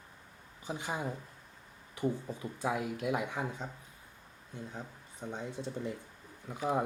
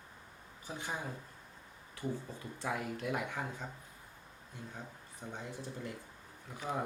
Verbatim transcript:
ค่อนข้างถูกอกถูกใจหลายๆท่านนะครับนี่นะครับสไลด์ก็จะเป็นเหล็กแล้วก็